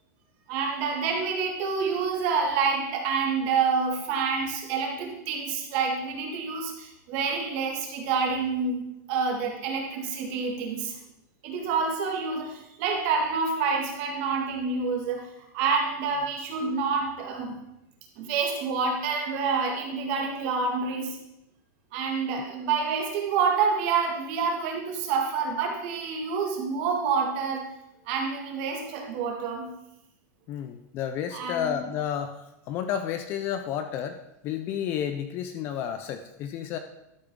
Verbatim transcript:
And uh, then we need to use uh, light and uh, fans, electric things, like we need to use very less regarding uh, the electricity things. It is also used like turn off lights when not in use, and uh, we should not uh, waste water uh, in regarding laundries. And uh, by wasting water we are we are going to suffer, but we use more water and we will waste water. Hmm. The waste, uh, And the amount of wastage of water will be uh, decreased in our assets. It is a